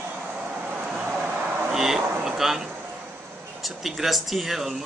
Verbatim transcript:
ये मकान क्षतिग्रस्त ही है ऑलमोस्ट।